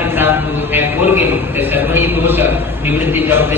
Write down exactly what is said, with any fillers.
सांगतो काय बोर गेलो ते सर्वही दोष निवृत्तीच्या